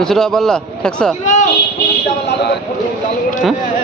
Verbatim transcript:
কিছুটা পারলা ঠেকছা হ্যাঁ